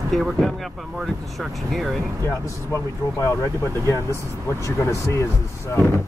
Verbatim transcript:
Okay, we're coming up on more to construction here, eh? Yeah, this is one we drove by already, but again, this is what you're going to see is this uh,